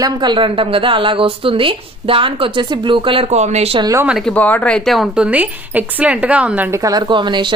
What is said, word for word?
నీలం కలర్ అంటాం కదా అలాగ వస్తుంది. దానికి వచ్చేసి బ్లూ కలర్ కాంబినేషన్ లో మనకి బార్డర్ అయితే ఉంటుంది. ఎక్సలెంట్ గా ఉందండి కలర్ కాంబినేషన్.